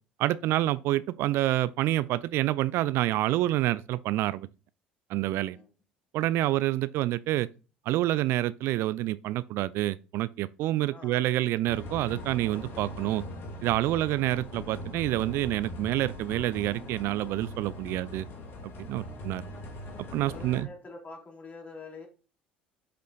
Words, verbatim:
அடுத்த நாள் நான் போயிட்டு அந்த பணிய பார்த்துட்டு என்ன பண்ணிட்டேன், அத நான் அலுவலக நேரத்தில பண்ண ஆரம்பிச்சுட்டேன், அந்த வேலைய. உடனே அவர் இருந்துட்டு வந்துட்டு, "அலுவலக நேரத்தில இத வந்து நீ பண்ணக்கூடாது. உனக்கு எப்பவும் இருக்க வேலைகள் என்ன இருக்கோ, அதத்தான் நீ வந்து பார்க்கணும். இத அலுவலக நேரத்தில பார்த்தீன்னா, இத வந்து எனக்கு மேல இருக்க மேலதிகாரிக்கு என்னால பதில் சொல்ல முடியாது." அப்படின்னு அவர் சொன்னாரு. அப்ப நான் அலுவலக சொன்னேன் நேரத்துல பார்க்க முடியாத வேலை.